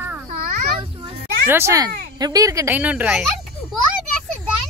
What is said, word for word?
ரோஷன் எப்படி இருக்கு dino Troy?